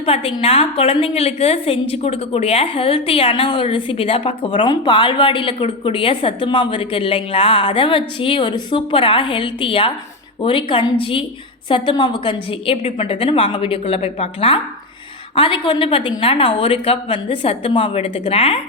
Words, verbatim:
பார்த்திங்கன்னா குழந்தைங்களுக்கு செஞ்சு கொடுக்கக்கூடிய ஹெல்த்தியான ஒரு ரெசிபி தான் பார்க்க போகிறோம். பால்வாடியில் கொடுக்கக்கூடிய சத்து மாவு இருக்குது இல்லைங்களா, அதை வச்சு ஒரு சூப்பராக ஹெல்த்தியாக ஒரு கஞ்சி, சத்து மாவு கஞ்சி எப்படி பண்ணுறதுன்னு வாங்க வீடியோக்குள்ளே போய் பார்க்கலாம். அதுக்கு வந்து பார்த்திங்கன்னா நான் ஒரு கப் வந்து சத்து மாவு எடுத்துக்கிறேன்.